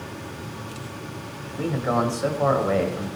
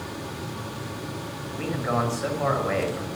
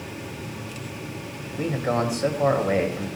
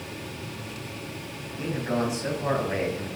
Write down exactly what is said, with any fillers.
We have gone so far away from